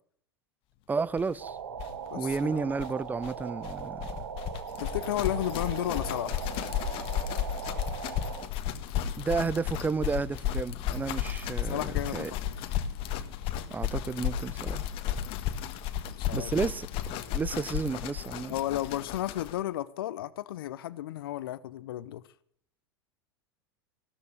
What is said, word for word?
اه خلاص. بس ويمين يامال برضو عامة. تفتكر هو اللي هياخد البالون دور ولا صلاح؟ ده اهدافه كام وده اهدافه كام؟ انا مش صلاح جاي مش... اعتقد ممكن صلاح، بس لسه لسه السيزون ما خلصش. هو لو برشلونة اخد دوري الابطال اعتقد هيبقى حد منها هو اللي هياخد البالون دور.